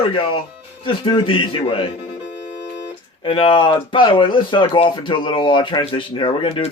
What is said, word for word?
There we go. Just do it the easy way. And, uh, by the way, let's uh, go off into a little uh, transition here. We're going to do